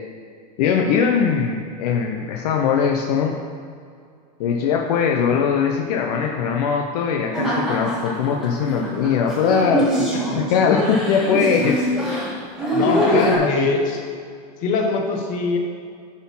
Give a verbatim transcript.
Io, io eh, stavamo adesso e dice, ah pues, volevo dove si chiamano con la moto y acá sí, pero como que es una mía, acá, ya pues. No, sí, sí, las motos sí